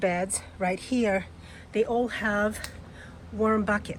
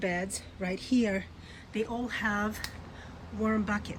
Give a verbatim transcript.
beds right here, they all have warm buckets.